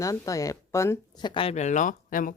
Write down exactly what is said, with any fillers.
또 예쁜 색깔별로 네모